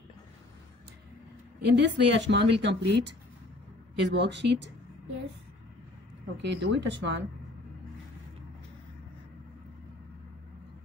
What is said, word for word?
In this way, Ashman will complete his worksheet. Yes. Okay, do it, Ashman.